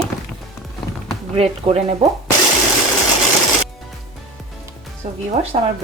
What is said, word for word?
Great করে নেব। So viewers, আমার